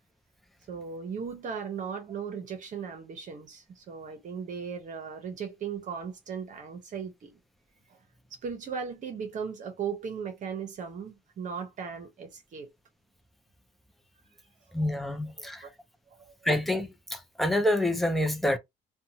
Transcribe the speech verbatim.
So youth are not no rejection ambitions. So I think they're uh, rejecting constant anxiety. Spirituality becomes a coping mechanism, not an escape. Yeah, I think another reason is that